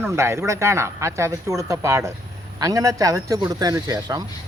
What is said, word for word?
ഉണ്ടായത് ഇവിടെ കാണാം, ആ ചതച്ചു കൊടുത്ത പാട്. അങ്ങനെ ചതച്ചു കൊടുത്തതിന് ശേഷം